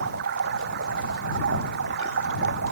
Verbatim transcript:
(no speech)